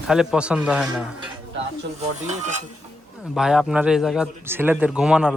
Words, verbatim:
খালি পছন্দ হয় না। ভাই আপনার এই জায়গা ছেলেদের ঘুমানোর